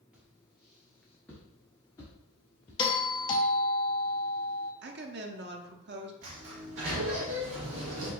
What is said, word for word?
Agamemnon proposed